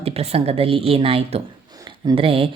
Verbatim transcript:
ಪ್ರಸಂಗದಲ್ಲಿ ಏನಾಯಿತು ಅಂದರೆ